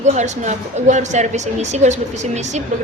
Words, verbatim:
gue harus melakukan, gue harus secara visi misi, gue harus bervisi misi